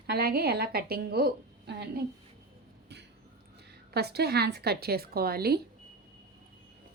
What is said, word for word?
అలాగే ఎలా cutting first hands cut చేసుకోవాలి.